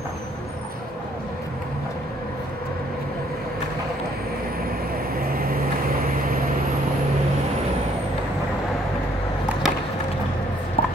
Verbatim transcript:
(no speech)